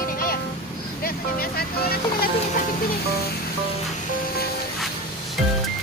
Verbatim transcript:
Sini, ayo. Lihat, sini, satu. Sini, sini, sini, sini.